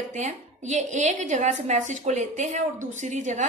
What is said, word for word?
करते हैं, ये एक जगह से मैसेज को लेते हैं और दूसरी जगह